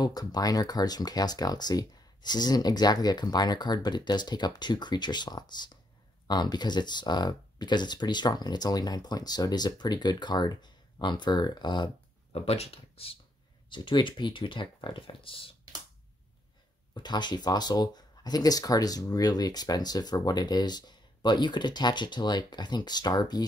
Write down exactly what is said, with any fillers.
Combiner cards from Chaos Galaxy. This isn't exactly a combiner card, but it does take up two creature slots um, because it's uh, because it's pretty strong and it's only nine points. So it is a pretty good card um, for uh, a bunch of decks. So two H P, two attack, five defense. Otashi Fossil. I think this card is really expensive for what it is, but you could attach it to, like, I think Star Beast